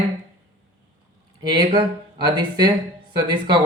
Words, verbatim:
एक अदिश से सदिश का